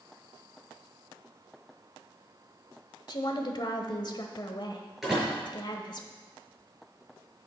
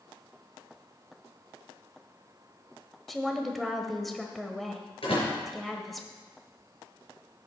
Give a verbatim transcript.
She wanted to drive the instructor away, get out of his